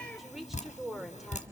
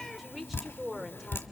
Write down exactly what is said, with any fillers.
She reached her door and tapped.